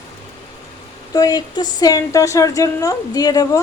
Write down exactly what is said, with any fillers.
তো একটু সেন্ট আসার জন্য দিয়ে দেব